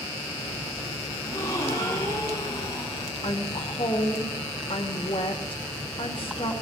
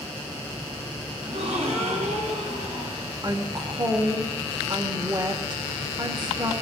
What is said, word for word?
I'm cold, I'm wet, I'm stuck